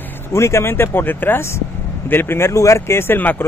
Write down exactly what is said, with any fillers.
únicamente por detrás del primer lugar, que es el macro